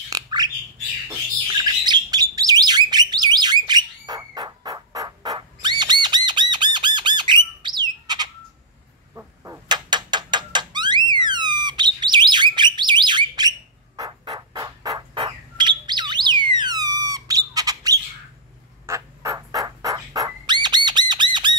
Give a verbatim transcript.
(no speech)